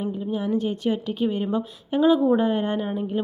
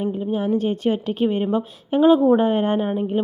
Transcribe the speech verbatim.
എങ്കിലും ഞാനും ചേച്ചി ഒറ്റയ്ക്ക് വരുമ്പം ഞങ്ങൾ കൂടെ വരാനാണെങ്കിലും